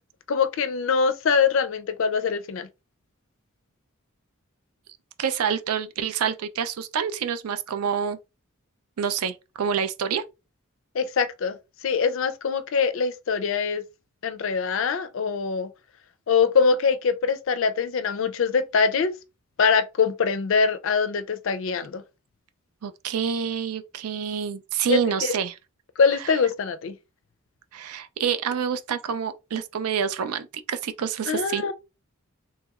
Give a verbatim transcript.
Como que no sabes realmente cuál va a ser el final. ¿Qué salto? ¿El salto y te asustan? Sino es más como, no sé, como la historia. Exacto, sí, es más como que la historia es enredada o, o como que hay que prestarle atención a muchos detalles para comprender a dónde te está guiando. Ok, ok. ¿Y a Sí, ti no qué? sé. ¿Cuáles te gustan a ti? Eh, a mí me gustan como las comedias románticas y cosas así. Ah,